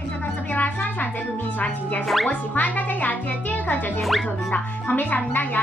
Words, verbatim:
说到这边啦，希望喜欢这部影片，喜欢请加下我喜欢，大家也要记得订阅和九九 YouTube 频道，旁边小铃铛也要。